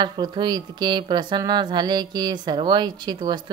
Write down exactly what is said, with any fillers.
पृथ्वी इतके प्रसन्न झाले की सर्व इच्छित वस्तू